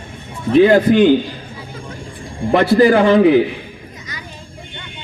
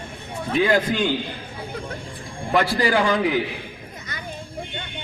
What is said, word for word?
ਜੇ ਅਸੀਂ ਬਚਦੇ ਰਹਾਂਗੇ